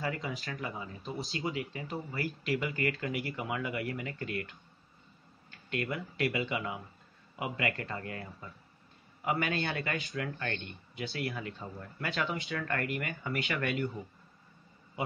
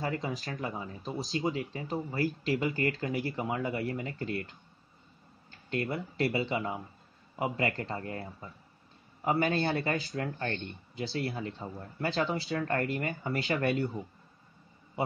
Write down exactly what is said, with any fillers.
सारे कंस्टेंट लगाने हैं, तो उसी को देखते हैं। तो वही टेबल क्रिएट करने की कमांड लगाई है मैंने, क्रिएट टेबल, टेबल का नाम और ब्रैकेट आ गया यहाँ पर। अब मैंने यहाँ लिखा है स्टूडेंट आईडी, जैसे यहाँ लिखा हुआ है। मैं चाहता हूँ स्टूडेंट आईडी में हमेशा वैल्यू हो